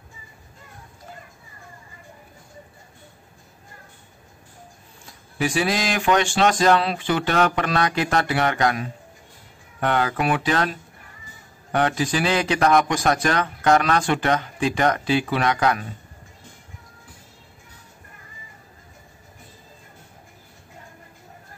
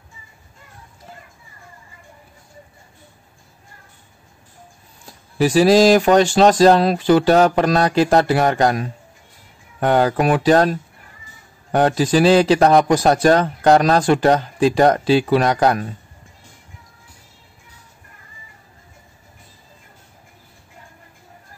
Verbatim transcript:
Di sini voice note yang sudah pernah kita dengarkan. Nah, kemudian eh, di sini kita hapus saja karena sudah tidak digunakan.